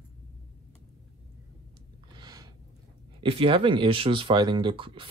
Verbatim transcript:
If you're having issues finding the